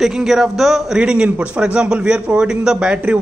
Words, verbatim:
taking care of the reading inputs. For example, we are providing the battery